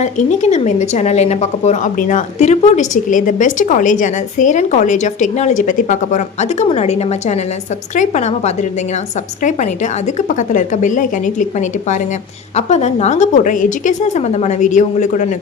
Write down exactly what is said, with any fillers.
இன்னைக்கு நம்ம இந்த சேனல்ல என்ன பார்க்க போறோம் அப்படின்னா திருப்பூர் டிஸ்ட்ரிக்ட்ல the best காலேஜான Cheran college of technology பத்தி பார்க்க போறோம். அதுக்கு முன்னாடி நம்ம சேனலை சப்ஸ்கிரைப் பண்ணாம பார்த்துட்டு இருந்தீங்கன்னா சப்ஸ்கிரைப் பண்ணிட்டு அதுக்கு பக்கத்துல இருக்க பெல் ஐகானை கிளிக் பண்ணிட்டு பாருங்க. அப்பதான் நாங்க போடுற எஜுகேஷன் சம்பந்தமான வீடியோ உங்களுக்கு உடனே